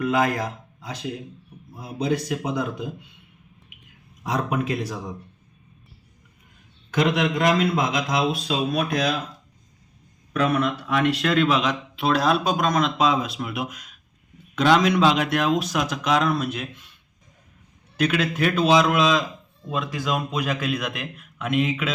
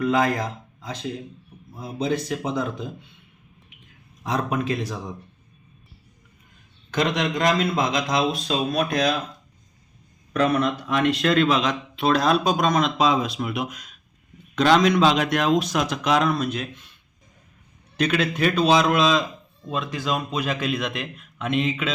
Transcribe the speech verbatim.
लाया असे बरेचसे पदार्थ अर्पण केले जातात. खरं तर ग्रामीण भागात हा उत्सव मोठ्या प्रमाणात आणि शहरी भागात थोड्या अल्प प्रमाणात पाहावयास मिळतो. ग्रामीण भागात या उत्सवाचं कारण म्हणजे तिकडे थेट वारुळावरती जाऊन पूजा केली जाते आणि इकडे